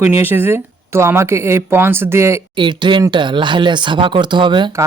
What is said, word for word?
নিয়ে এসেছি। তো আমাকে এই পঞ্চ দিয়ে এই ট্রেনটা লাহে লাহে সাফা করতে হবে।